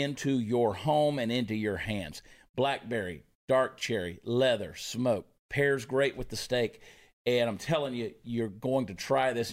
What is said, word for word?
into your home and into your hands. Blackberry, dark cherry, leather, smoke, pairs great with the steak. And I'm telling you, you're going to try this.